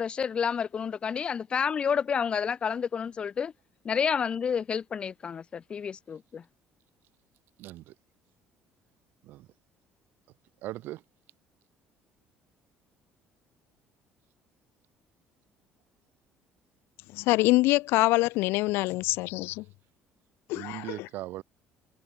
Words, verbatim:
Pressure இல்லாம இருக்கணுன்றக்காண்டி அந்த ஃபேமிலியோட போய் அவங்க அதெல்லாம் கலந்துக்கணும்னு சொல்லிட்டு நிறைய வந்து ஹெல்ப் பண்ணியிருக்காங்க சார் டிவிஎஸ் குரூப்ல. நன்றி நன்றி. அடுத்து சார் இந்திய காவலர் நினைவு நாளுங்க சார். இந்திய காவலர்